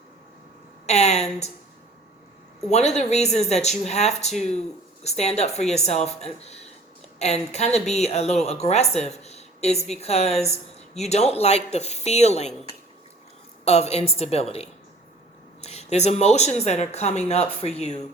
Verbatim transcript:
And one of the reasons that you have to stand up for yourself and, and kind of be a little aggressive is because you don't like the feeling of instability. There's emotions that are coming up for you